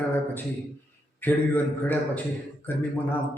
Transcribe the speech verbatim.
પછી ફેરવ્યું અને ફેર્યા પછી ગરમીમાં ના